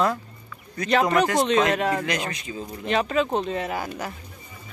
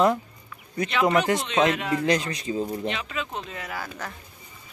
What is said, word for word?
üç domates pay birleşmiş gibi burada. Yaprak oluyor herhalde.